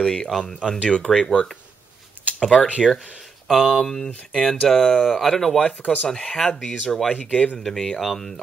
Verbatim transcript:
really um, undo a great work of art here. Um, and uh, I don't know why Fukosan had these or why he gave them to me. Um,